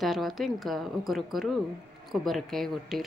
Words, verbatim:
తర్వాత ఇంకా ఒకరొకరు కొబ్బరికాయ కొట్టిర్రు.